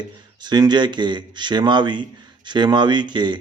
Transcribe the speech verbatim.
सृंजय के शेमावी, शेमावी के